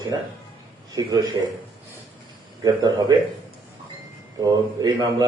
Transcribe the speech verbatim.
শীঘ্র সে গ্রেপ্তার হবে। তো এই মামলা